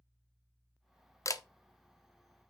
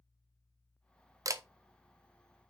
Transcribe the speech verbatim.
(no speech)